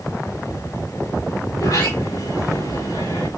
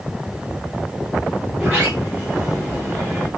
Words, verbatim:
(no speech)